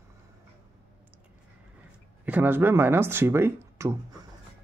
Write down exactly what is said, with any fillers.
এখানে আসবে minus three by two.